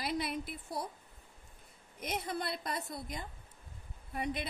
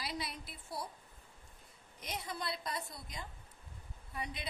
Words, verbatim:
Nine ninety four. ए हमारे पास हो गया हंड्रेड